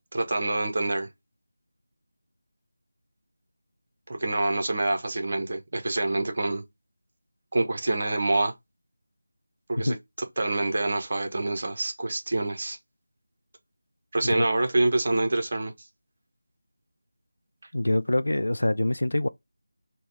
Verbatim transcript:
tratando de entender, porque no, no se me da fácilmente, especialmente con, con cuestiones de moda, porque soy totalmente analfabeto en esas cuestiones. Recién ahora estoy empezando a interesarme. Yo creo que, o sea, yo me siento igual.